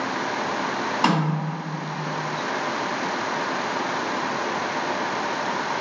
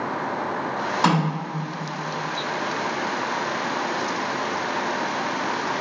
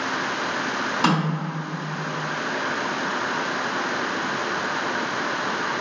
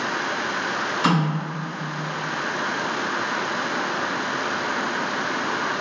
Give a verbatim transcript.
(no speech)